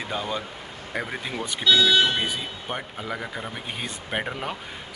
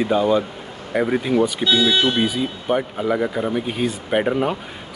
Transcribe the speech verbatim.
Dawat, everything was keeping me too busy, but Allah ka karam hai ki he is better now.